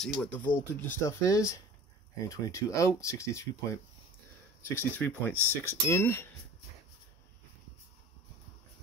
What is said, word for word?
See what the voltage and stuff is. one twenty-two out, sixty-three point six in.